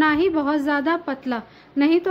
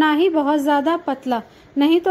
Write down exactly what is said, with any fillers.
ना ही बहुत ज्यादा पतला, नहीं तो